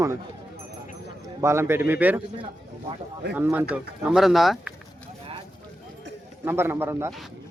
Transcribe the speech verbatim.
బాలంపేట. మీ పేరు? హనుమంతు. నంబర్ ఉందా? Number number ఉందా?